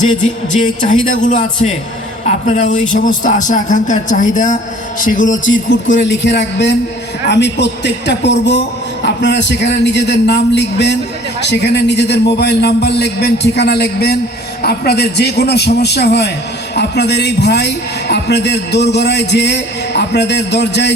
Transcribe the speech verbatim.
যে যে চাহিদাগুলো আছে আপনারা ওই সমস্ত আশা আকাঙ্ক্ষার চাহিদা সেগুলো চিরকুট করে লিখে রাখবেন। আমি প্রত্যেকটা পড়ব, আপনারা সেখানে নিজেদের নাম লিখবেন, সেখানে নিজেদের মোবাইল নাম্বার লিখবেন, ঠিকানা লিখবেন। আপনাদের যে কোনো সমস্যা হয় আপনাদের এই ভাই আপনাদের দোরগোড়ায় যে আপনাদের দরজায়